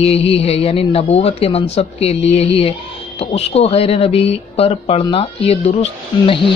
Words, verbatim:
ये ही है, यानी नबूवत के मनसब के लिए ही है, तो उसको गैर नबी पर पढ़ना ये दुरुस्त नहीं